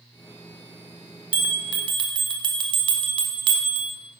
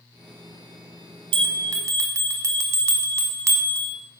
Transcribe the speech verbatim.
(no speech)